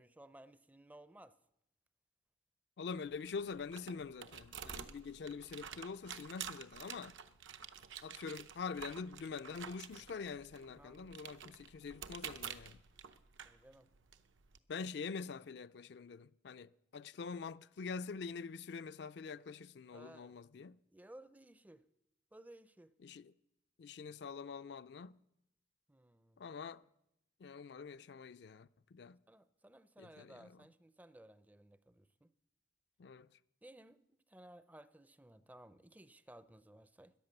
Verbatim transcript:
Dönüş olmayan bir silinme olmaz. Oğlum öyle bir şey olsa ben de silmem zaten. Yani bir geçerli bir sebepleri olsa silmezsin zaten ama atıyorum harbiden de dümenden buluşmuşlar yani senin arkandan. O zaman kimse kimseyi tutmaz yanında yani. Ben şeye mesafeli yaklaşırım dedim. Hani açıklama mantıklı gelse bile yine bir, bir süre mesafeli yaklaşırsın ne olur ha. ne olmaz diye. Ya o değişir. O değişir. İşi, işini sağlam alma adına. Hmm. Ama ya umarım yaşamayız ya bir daha. Sana, sana bir senaryo daha. Yani. Sen şimdi sen de öğrenci evinde kalıyorsun. Evet. Diyelim bir tane arkadaşım var, tamam mı? İki kişi kaldığınızı varsay.